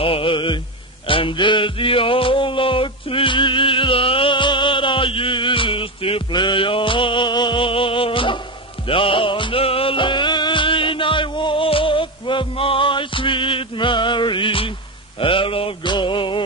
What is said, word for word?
And there's the old oak tree that I used to play on. Down the lane I walk with my sweet Mary, hair of gold.